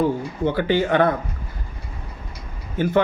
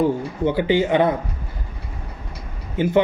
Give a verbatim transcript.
ఒకటి అరా ఇన్ఫా